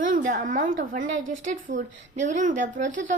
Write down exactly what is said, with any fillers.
the amount of undigested food during the process of